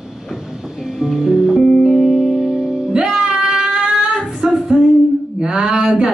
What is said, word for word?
That's the thing I got.